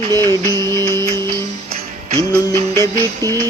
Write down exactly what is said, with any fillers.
lady ഇന്നും നിന്റെ വീട്ടിൽ